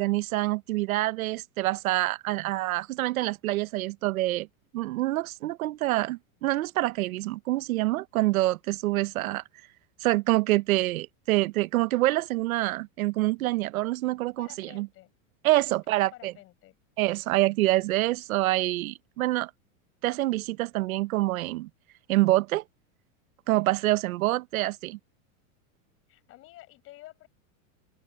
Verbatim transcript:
organizan actividades, te vas a, a- a- justamente en las playas hay esto de, no, no cuenta, no, no es paracaidismo, ¿cómo se llama? Cuando te subes a, o sea, como que te, te, te- como que vuelas en una, en como un planeador, no sé, me acuerdo cómo se llama. Parapente. Eso, Es parapente. parapente. Eso, hay actividades de eso, hay, bueno, te hacen visitas también como en, en bote, como paseos en bote, así. Amiga, y te iba a